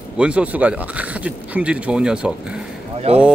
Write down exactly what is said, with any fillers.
원소스가 아주 품질이 좋은 녀석. 아, 오.